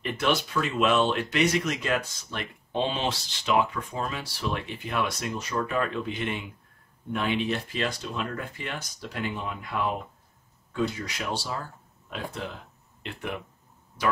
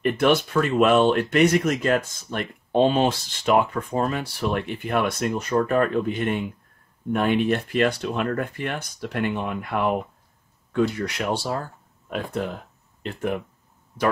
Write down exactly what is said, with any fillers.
it does pretty well. It basically gets like almost stock performance. So like if you have a single short dart, you'll be hitting ninety F P S to one hundred F P S, depending on how good your shells are. If the if the